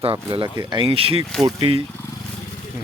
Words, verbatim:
आपल्याला की ऐंशी कोटी